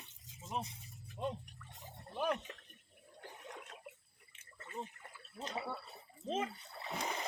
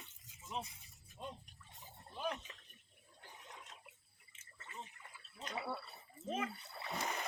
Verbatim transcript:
Tulong. Oh. Tulong. Tulong. Mut. Mut.